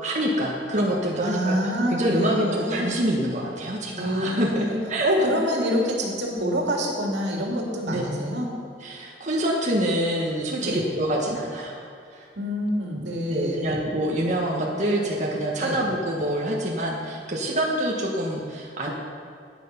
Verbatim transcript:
하니까 그런 것들도 하니까 아. 굉장히 음악에 좀 관심이 있는 것 같아요, 제가. 음. 어, 그러면 이렇게 직접 보러 가시거나 이런 것도 네. 많으세요? 콘서트는 솔직히 보러 가진 않아요. 음, 네, 네. 그냥 뭐 유명한 것들 제가 그냥 찾아보고 뭘 하지만 그 시간도 조금 안